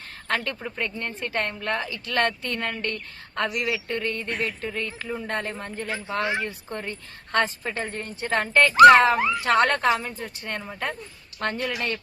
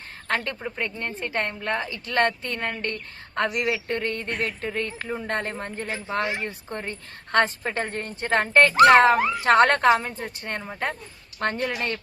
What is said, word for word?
అంటే ఇప్పుడు ప్రెగ్నెన్సీ టైంలో ఇట్లా తినండి, అవి పెట్టుర్రి, ఇది పెట్టుర్రి, ఇట్లుండాలి, మంజులని బాగా చూసుకోర్రి, హాస్పిటల్ చూపించారు అంటే ఇట్లా చాలా కామెంట్స్ వచ్చినాయి అనమాట. మంజులనే